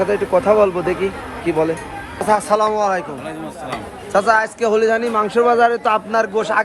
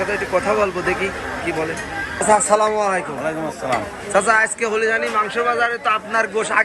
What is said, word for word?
একটু কথা বলবো, দেখি কি বলে। আসসালামু আলাইকুম। ওয়ালাইকুম আসসালাম। চাচা, আজকে হলে জানি মাংস বাজারে তো আপনার গোশ